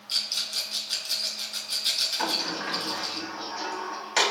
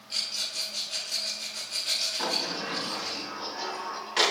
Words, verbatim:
(no speech)